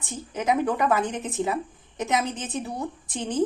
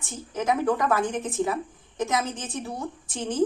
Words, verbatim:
এটা আমি ডোটা বানিয়ে রেখেছিলাম। এতে আমি দিয়েছি দুধ, চিনি,